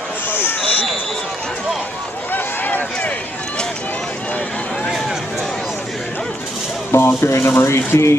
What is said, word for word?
Ball carrier number eighteen.